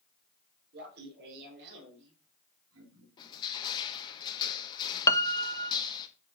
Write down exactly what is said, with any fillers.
(no speech)